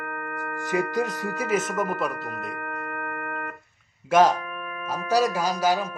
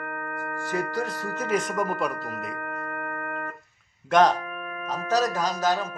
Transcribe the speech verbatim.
చతుర్శుచి నిశభము పడుతుంది. గా అంతర్గాంధారం